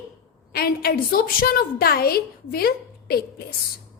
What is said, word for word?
and adsorption of dye will take place.